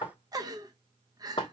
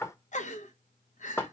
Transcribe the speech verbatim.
(no speech)